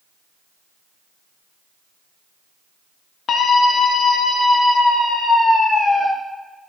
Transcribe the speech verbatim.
(no speech)